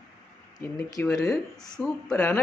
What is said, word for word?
இன்னைக்கு ஒரு சூப்பரான